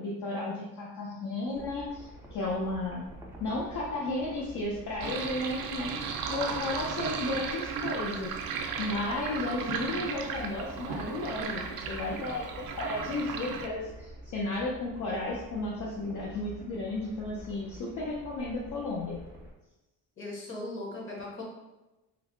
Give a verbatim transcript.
litoral de Cartagena, que é uma... Não Cartagena em si, as praias não, não vão ser grandes coisas, mas as ilhas ao redor são maravilhosas. Você vai para paradisíacas, você nada com corais com uma facilidade muito grande, então assim, super recomendo a Colômbia. Eu sou louca para